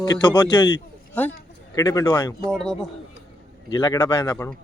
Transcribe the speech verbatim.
ਕਿੱਥੋਂ ਪਹੁੰਚੇ ਹੋ ਜੀ? ਹੈ ਕਿਹੜੇ ਪਿੰਡੋਂ ਆਏ ਹੋ? ਬੋੜ ਬਾਬਾ। ਜ਼ਿਲ੍ਹਾ ਕਿਹੜਾ ਪੈਂਦਾ ਆਪਾਂ ਨੂੰ?